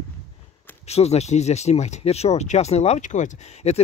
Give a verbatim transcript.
Что значит нельзя снимать? Это что, частная лавочка? Это